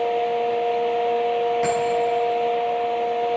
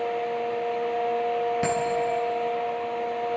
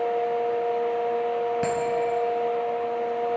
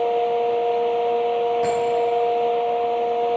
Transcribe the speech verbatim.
(no speech)